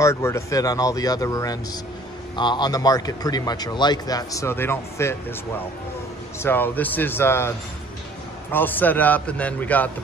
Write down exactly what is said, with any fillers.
hardware to fit on all the other rear ends uh, on the market pretty much are like that, so they don't fit as well. So this is uh, all set up, and then we got the